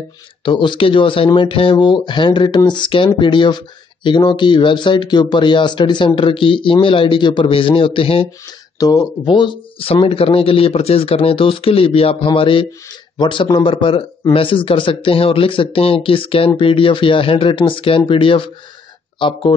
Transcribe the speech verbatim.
तो उसके जो असाइनमेंट हैं वो hand written scan PDF IGNOU की वेबसाइट के ऊपर या स्टडी सेंटर की ईमेल आईडी के ऊपर भेजने होते हैं। तो वो सबमिट करने के लिए, परचेज करने हैं, तो उसके लिए भी आप हमारे व्हाट्सएप नंबर पर मैसेज कर सकते हैं और लिख सकते हैं कि स्कैन पीडीएफ या हैंड रिटन स्कैन पीडीएफ आपको